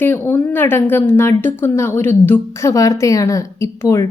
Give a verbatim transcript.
ഒന്നടങ്കം നടുക്കുന്ന ഒരു ദുഃഖവാർത്തയാണ് ഇപ്പോൾ